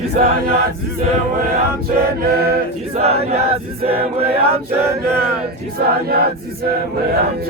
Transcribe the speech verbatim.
Tisanya tisengwe ya mchene, tisanya tisengwe ya mchene, tisanya tisengwe ya mchene.